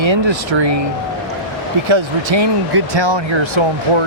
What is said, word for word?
industry, because retaining good talent here is so important.